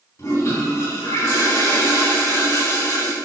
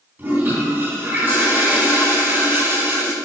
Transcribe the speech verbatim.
(no speech)